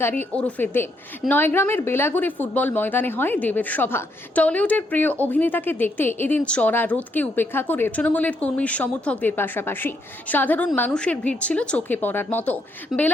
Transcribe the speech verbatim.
গাড়ি ওরফে দেব। নয়গ্রামের বেলাগুড়ি ফুটবল ময়দানে হয় দেবের সভা। টলিউডের প্রিয় অভিনেতাকে দেখতে এদিন চড়া রোদকে উপেক্ষা করে তৃণমূলের কর্মী সমর্থকদের পাশাপাশি সাধারণ মানুষের ভিড় ছিল চোখে পড়ার মতো।